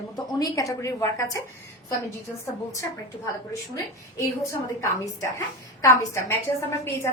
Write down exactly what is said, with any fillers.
মতো অনেক ক্যাটাগরির ওয়ার্ক আছে। তো আমি ডিটেলসটা বলছি, আপনারা একটু ভালো করে শুনেন। এই হচ্ছে আমাদের কামিজটা। হ্যাঁ, কামিজটা ম্যাটেরিয়ালস আমরা পেয়ে